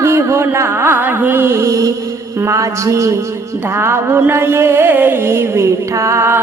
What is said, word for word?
हो नाही, माझी धावून येई विठा